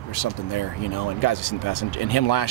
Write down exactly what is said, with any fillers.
there's something there, you know, and guys have seen the past, and, and him last